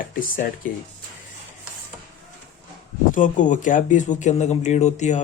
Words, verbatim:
Practice set की। तो आपको वोकैब भी इस बुक के अंदर कंप्लीट होती है।